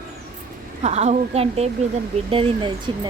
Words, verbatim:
ఆవు కంటే బిడ్డ బిడ్డ తిన్నది చిన్నది.